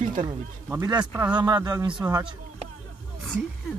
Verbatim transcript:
Filtr robić. Mobile sprawdza, ma radę jak mi słychać.